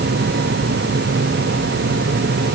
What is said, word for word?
(no speech)